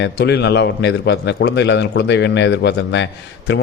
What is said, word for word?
தொழில் நல்லா வரணும்னு எதிர்பார்த்திருந்தேன், குழந்தை இல்லாத குழந்தை வேணும்னு எதிர்பார்த்திருந்தேன், திருமணம்